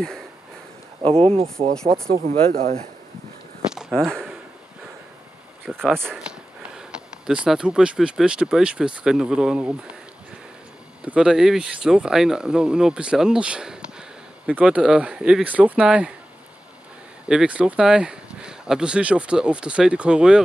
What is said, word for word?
ein Wurmloch vor, ein Schwarzloch im Weltall. Ja? Das ist ja krass. Das Naturbeispiel ist das beste Beispiel, es rennt wieder rum. Da geht ein ewiges Loch, ein, noch, noch ein bisschen anders. Dann geht ein ewiges Loch rein, ewiges Loch rein, aber das ist auf der, auf der Seite keine Röhre.